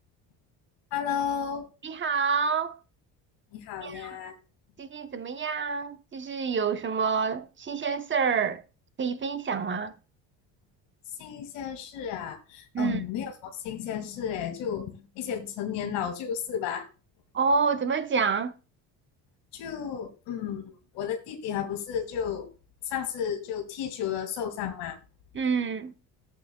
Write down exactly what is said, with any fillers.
Hello，你好，你好呀。最近怎么样？就是有什么新鲜事儿可以分享吗？新鲜事啊，嗯，嗯，没有什么新鲜事诶，就一些陈年老旧事吧。哦，怎么讲？就嗯，我的弟弟还不是就上次就踢球了受伤嘛，嗯